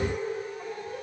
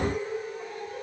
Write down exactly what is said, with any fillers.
(no speech)